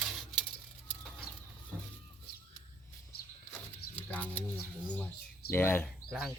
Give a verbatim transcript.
กลางนี่ผมรู้ว่าเดี๋ยวกลาง